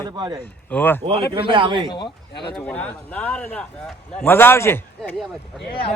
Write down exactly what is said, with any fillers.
મજા આવશે.